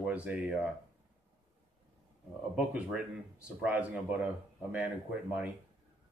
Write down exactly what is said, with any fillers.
was a uh, a book was written, surprising about a, a man who quit money.